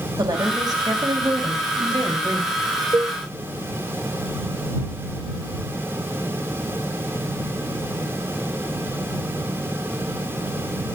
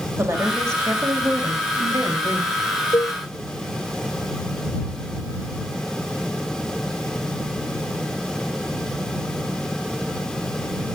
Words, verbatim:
The letter was carefully worded and very brief.